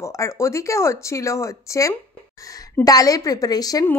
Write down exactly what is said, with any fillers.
আর ওদিকে হচ্ছিল হচ্ছে ডালের প্রিপারেশন।